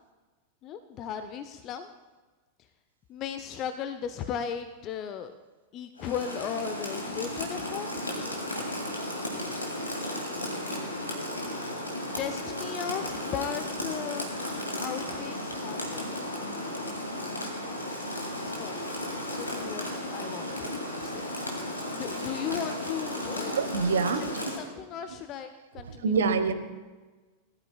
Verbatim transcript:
Dharvi slum may struggle despite uh, equal or uh, greater effort. Destiny of birth uh, outweighs hardship. So, this is what I want to say. Do, do you want to uh, Yeah, say something or should I continue? yeah, yeah.